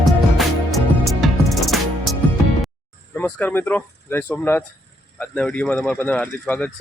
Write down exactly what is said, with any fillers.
નમસ્કાર મિત્રો, જય સોમનાથ. આજના વિડીયોમાં તમારું બધાનું હાર્દિક સ્વાગત છે.